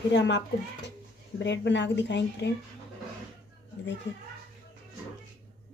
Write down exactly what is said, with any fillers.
फिर हम आपको ब्रेड बना के दिखाएंगे फ्रेंड। देखिए